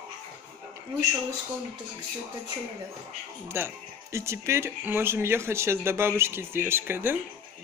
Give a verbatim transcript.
Вышел из комнаты какой-то человек. Да. И теперь можем ехать сейчас до бабушки с дедушкой, да?